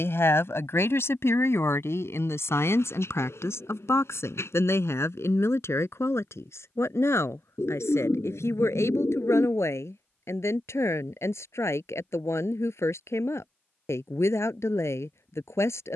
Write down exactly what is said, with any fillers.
They have a greater superiority in the science and practice of boxing than they have in military qualities. What now, I said, if he were able to run away and then turn and strike at the one who first came up? Take without delay the quest